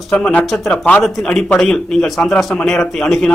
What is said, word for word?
சந்திராஷ்டம நட்சத்திர பாதத்தின் அடிப்படையில் நீங்கள் சந்திராஷ்டம நேரத்தை அணுகினால்